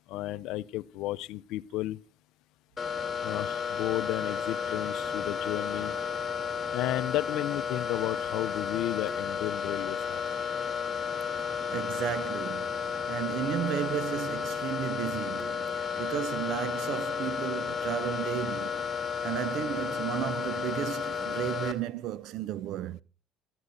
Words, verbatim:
and I kept watching people uh, board and exit trains through the journey, and that made me think about how busy the Indian railways are. Exactly. And Indian Railways is extremely busy because lakhs of people travel daily. And I think it's one of the biggest railway networks in the world.